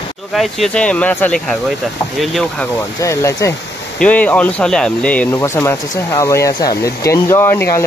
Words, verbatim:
तो गाइस यो चाहिँ माछाले खाएको है त यो लेउ खाएको भन्छ यसलाई चाहिँ यही अनुसारले हामीले हेर्नुपर्छ माछा चाहिँ अब यहाँ चाहिँ हामीले डेन्जर निकाल्ने